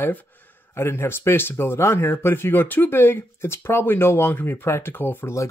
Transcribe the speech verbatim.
I didn't have space to build it on here, but if you go too big, it's probably no longer going to be practical for LEGO